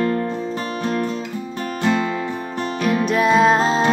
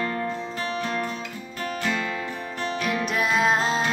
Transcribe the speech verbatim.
And I